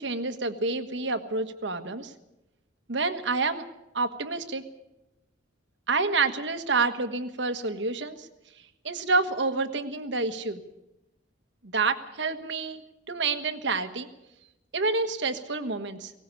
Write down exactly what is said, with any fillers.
changes the way we approach problems. When I am optimistic, I naturally start looking for solutions instead of overthinking the issue. That helped me to maintain clarity even in stressful moments.